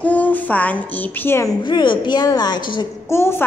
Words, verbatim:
孤帆一片日边来，就是孤帆